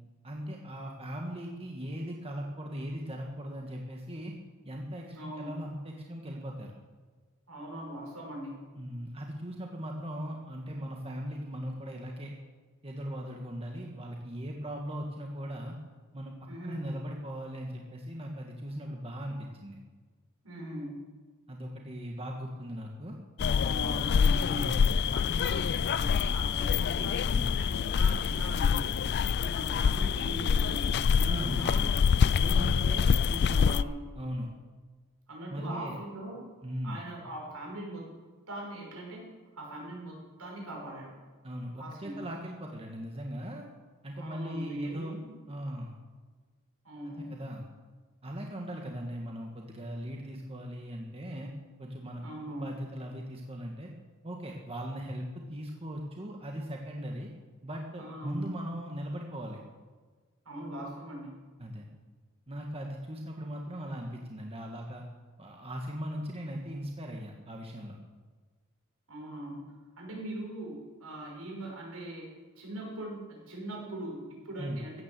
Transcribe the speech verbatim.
అంటే ఆ ఫ్యామిలీకి ఏది కలగకూడదు, ఏది జరగకూడదని చెప్పేసి ఎంత అవును. ఎక్స్‌ట్రీమ్‌కెళ్ళాలో అంత ఎక్స్‌ట్రీమ్‌కెళ్ళిపోతారు. అవునవును. వాస్తవమండి. హ్మ్. అది చూసినప్పుడు మాత్రం అంటే మన ఫ్యామిలీకి మనం కూడా ఇలాగే ఎదురు వాదుడుగా ఉండాలి. వాళ్ళకి ఏ ప్రాబ్లమ్ వచ్చినా కూడా మనం పక్కన హుహు. నిలబడిపోవాలి అని చెప్పేసి నాకది చూసినప్పుడు బా అనిపించింది. హుహు. అదొకటి బాగా గుర్తుంది నాకు. అవును. అన్నట్టు ఆ మళ్ళీ ఫిల్మ్‌లో హ్మ్. ఆయన ఆ ఫ్యామిలీని మొత్తాన్ని ఎట్లంటే, ఆ ఫ్యామిలీని మొత్తాన్ని కాపాడాడు. అవును. ఆ ఒక్క చేత్తో సినిమాలో. లాక్కెళ్ళిపోతాడండి నిజంగా. అంటే మళ్ళీ అవునవును. ఏదో లీడ్‌ని ఆ! అవును. అదే కదా! అలాగే ఉండాలి కదండీ. మనం కొద్దిగా లీడ్ తీసుకోవాలి అంటే, కొంచెం మన కుటుంబ అవునవును. బాధ్యతలవి తీసుకోవాలంటే, ఓకే. వాళ్ళని హెల్ప్ తీసుకోవచ్చు. అది సెకండరీ. బట్ అవునవును. ముందు మనం నిలబడిపోవాలి. అవును. వాస్తవమండి. అదే. నాకది చూసినప్పుడు మాత్రం అలా అనిపించిందండి. అలాగా ఆహ్, ఆ సినిమా నుంచి నేనైతే ఇన్‌స్పైర్ అయ్యా ఆ విషయంలో. అవునవును. అంటే మీరు ఆహ్, ఈ మ అంటే చిన్నప్పుడు చిన్నప్పుడు, ఇప్పుడంటే హ్మ్. అంటే